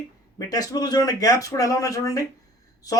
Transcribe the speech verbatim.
మీ text బుక్లు చూడండి, gaps కూడా ఎలా ఉన్నాయో చూడండి. సో